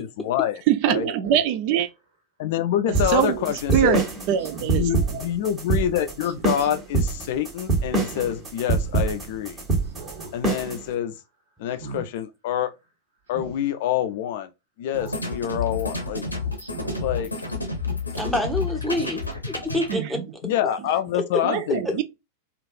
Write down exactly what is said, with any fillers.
his life. Right? I bet he did. And then look at the so other question. Spirit filled. Do, do you agree that your God is Satan? And it says, yes, I agree. And then it says, the next question, are are we all one? Yes, we are all one. Like, like. How about who is we? Yeah, I, that's what I'm thinking.